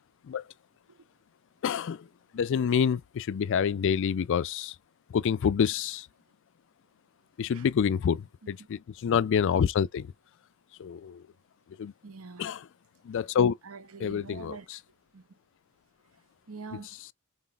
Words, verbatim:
but doesn't mean we should be having daily, because cooking food is, we should be cooking food. It, it should not be an optional thing. So we should, Yeah, that's how I agree. everything Well, works. yeah. Which